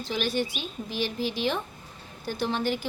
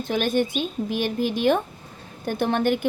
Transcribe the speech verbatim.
চলে এসেছি বিয়ের ভিডিও। তো তোমাদেরকে